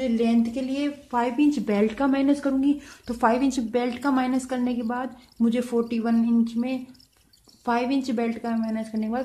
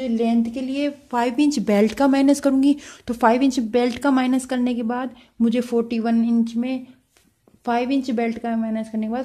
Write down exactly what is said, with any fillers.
length के लिए five inch belt का माइनस करूँगी, तो फाइव इंच बेल्ट का माइनस करने के बाद मुझे फोर्टी वन इंच में फाइव इंच बेल्ट का माइनस करने के बाद